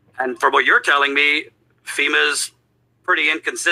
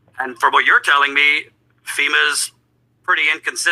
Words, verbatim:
And from what you're telling me, FEMA's pretty inconsistent.